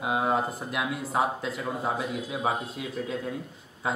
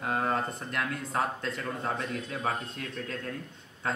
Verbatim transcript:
आता सध्या आम्ही सात त्याच्याकडून ताब्यात घेतले, बाकीचे पेट्या त्यांनी